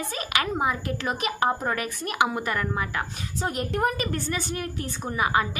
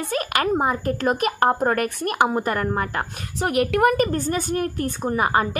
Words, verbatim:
And మార్కెట్లోకి ఆ ప్రొడక్ట్స్ని అమ్ముతారనమాట. So ఎటువంటి బిజినెస్ని తీసుకున్నా అంటే